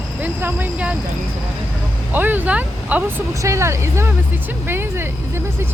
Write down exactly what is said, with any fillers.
Benim travmayım geldi. O yüzden abuk subuk şeyler izlememesi için, beni izle, izlemesi için